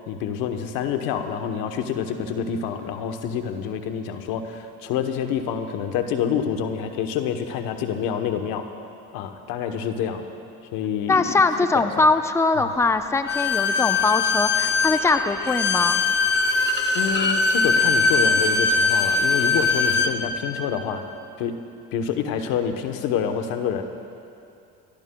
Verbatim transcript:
你比如说你是三日票，然后你要去这个这个这个地方，然后司机可能就会跟你讲说，除了这些地方，可能在这个路途中，你还可以顺便去看一下这个庙那个庙，啊，大概就是这样。所以那像这种包车的话，三天游的这种包车，它的价格贵吗？嗯，这个看你个人的一个情况了，因为如果说你是跟人家拼车的话，就比如说一台车你拼四个人或三个人，